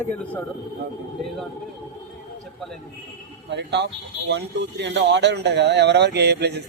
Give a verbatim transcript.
గెలుస్తాడు లేదంటే చెప్పలేను. మరి టాప్ వన్ టూ త్రీ అంటే ఆర్డర్ ఉంటుంది కదా, ఎవరెవరికి ఏ ప్లేసెస్